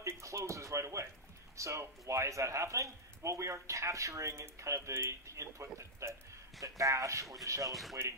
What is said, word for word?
it closes right away. So why is that happening? Well, we aren't capturing kind of the, the input that, that, that bash or the shell is waiting